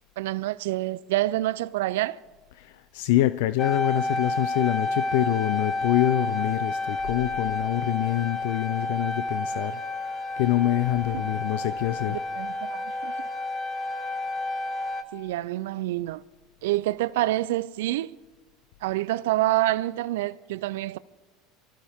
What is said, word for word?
Buenas noches. ¿Ya es de noche por allá? Sí, acá ya van a ser las once de la noche, pero no he podido dormir. Estoy como con un aburrimiento y unas ganas de pensar que no me dejan dormir. No sé qué hacer. De pensar. Sí, ya me imagino. ¿Y qué te parece si ahorita estaba en internet, yo también estaba